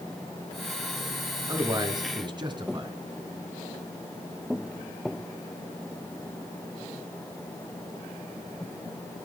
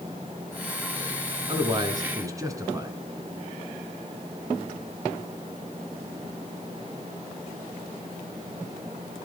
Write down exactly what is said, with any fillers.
Otherwise, it is justified.